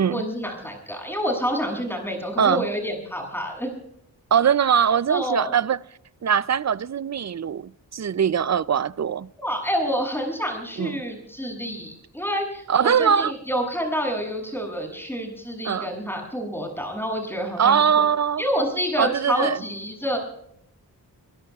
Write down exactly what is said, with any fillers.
或者是哪三个啊？因为我超想去南美洲，可是我有一点怕怕的。哦，真的吗？我真的喜欢，呃，不是哪三个，就是秘鲁、智利跟厄瓜多。哇，哎、欸，我很想去智利，嗯、因为我最近有看到有 YouTube 去智利跟他复活岛，然后我觉得好像，哦、因为我是一个超级热。